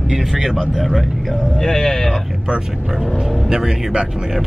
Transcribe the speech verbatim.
You didn't forget about that, right? You got all that? Yeah, yeah, yeah. Okay, perfect, perfect. Never gonna hear back from the guy.